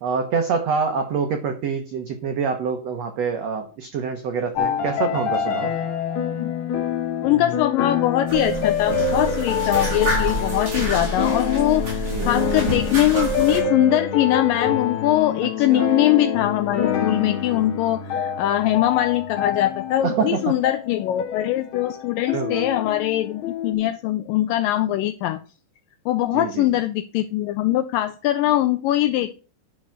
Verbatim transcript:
अ, कैसा था आप लोगों के प्रति जि जितने भी आप लोग वहाँ पे अ, स्टूडेंट्स वगैरह थे, कैसा था उनका स्वभाव? उनका स्वभाव बहुत ही अच्छा था, बहुत स्वीट था ऑब्वियसली बहुत ही ज़्यादा और वो ख़ासकर देखने में इतनी सुंदर थी ना मैम, उनको एक निकनेम भी था हमारे स्कूल में कि उनको अ, हेमा मालिनी कहा जाता था, उतनी सुंदर थी वो। बड़े जो स्टूडेंट्स थे ओह! हमारे जिनकी सीनियर्स उन उनका नाम वही था। वो जी, बहुत जी, सुंदर जी। दिखती थी, हम लोग ख़ासकर ना उनको ही देख